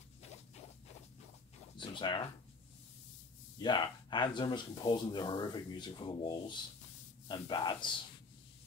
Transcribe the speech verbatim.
See what I'm saying? Yeah, Hans Zimmer's composing the horrific music for the wolves and bats.